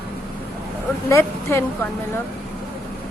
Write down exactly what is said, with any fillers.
Late ten con mình luôn.